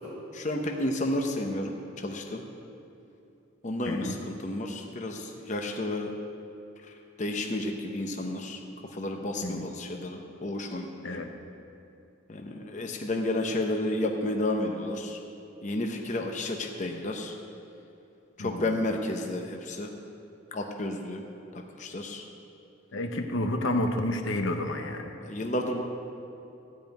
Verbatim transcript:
Şu an pek insanları sevmiyorum çalıştığım. Ondan Hı yana hı. sıkıntım var. Biraz yaşlı ve değişmeyecek gibi insanlar. Kafaları basmıyor Hımm. bazı şeylere. O hoşuma gitmiyor. Evet. Yani eskiden gelen şeyleri yapmaya devam ediyorlar. Yeni fikre hiç açık değiller. Hı Çok ben hı. merkezli hepsi. At gözlüğü takmışlar. Ekip ruhu tam oturmuş değil o zaman yani. E, yıllardır